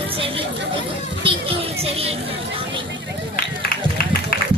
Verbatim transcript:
செவி, குட்டிக்கும் செவி.